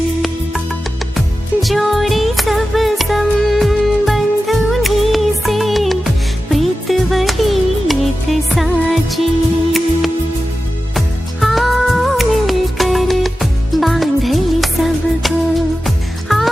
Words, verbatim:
जोड़ी सब संबंध उन्हीं से, प्रीत वही एक साची। आओ मिलकर बांध सबको